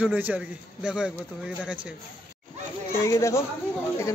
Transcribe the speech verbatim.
হয়েছে আর কি। দেখো একবার তোমাকে দেখাচ্ছে, দেখো